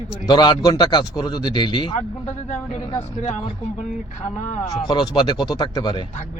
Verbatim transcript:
ধরো আট ঘন্টা কাজ করো যদি ডেইলি, আট ঘন্টা যদি আমি ডেইলি কাজ করি, আমার কোম্পানির খানা খরচ বাদে কত থাকতে পারে? থাকবে